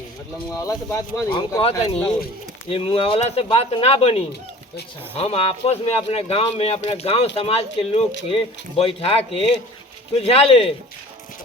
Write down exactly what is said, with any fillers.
मतलब मुआवला से बात बनी? हम कहते नहीं ये मुआवला से बात ना बनी। अच्छा। हम आपस में अपने गांव में अपने गांव समाज के लोग के बैठा के सुलझा ले।